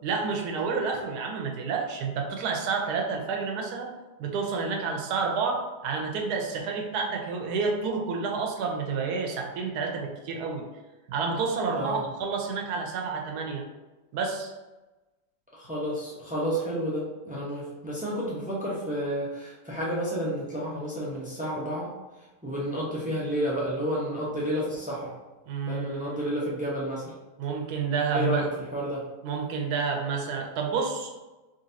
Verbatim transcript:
لا مش من اوله لاخره يا عم، ما تقلقش. انت بتطلع الساعه تلاتة الفجر مثلا، بتوصل هناك على الساعه أربعة، على ما تبدا السفاري بتاعتك. هي الطور كلها اصلا بتبقى ايه ساعتين ثلاثه بالكتير قوي. على ما توصل أربعة اه بتخلص هناك على سبعة تمانية بس. خلاص خلاص حلو ده، انا موافق. بس انا كنت بفكر في في حاجه مثلا نطلعها مثلا من الساعه أربعة، ونقضي فيها الليله بقى، اللي هو نقضي ليله في الصحراء. فاهم؟ مم. نقضي ليله في الجبل مثلا. ممكن ايه دهب رايك في بقى. الحوار ده؟ ممكن دهب مثلا. طب بص،